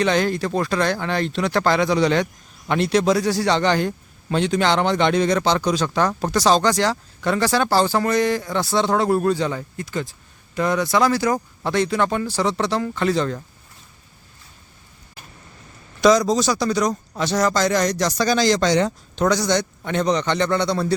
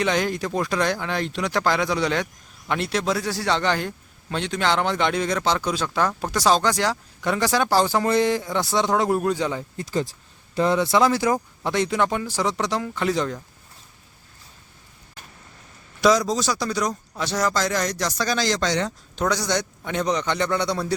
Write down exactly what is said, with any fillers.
आहे इथे पोस्टर आहे आणि इथूनच त्या पायऱ्या चालू झाल्या आहेत आणि इथे बरीच अशी जागा आहे म्हणजे तुम्ही आरामात गाडी वगैरे पार्क करू शकता. फक्त सावकाश या कारण कसं आहे ना पावसामुळे रस्ता जरा थोडा गुळगुळीत झाला आहे इतकंच. तर चला मित्र आता इथून आपण सर्वात प्रथम खाली जाऊया. तर बघू शकता मित्र अशा ह्या पायऱ्या आहेत जास्त का नाही आहे पायऱ्या थोड्याशाच आहेत आणि हे बघा खाली आपल्याला आता मंदिर